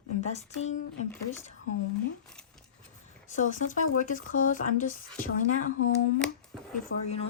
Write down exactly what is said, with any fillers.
investing in first home. So since my work is closed, I'm just chilling at home before, you know,